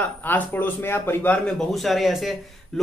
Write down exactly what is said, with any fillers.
आस पड़ोस में या परिवार में बहुत सारे ऐसे